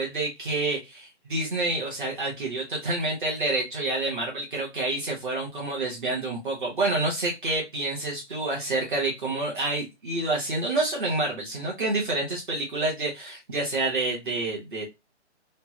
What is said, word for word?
de que Disney, o sea, adquirió totalmente el derecho ya de Marvel, creo que ahí se fueron como desviando un poco. Bueno, no sé qué pienses tú acerca de cómo ha ido haciendo, no solo en Marvel, sino que en diferentes películas, ya, ya sea de, de, de